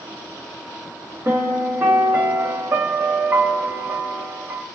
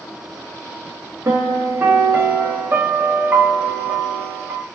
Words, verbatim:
(no speech)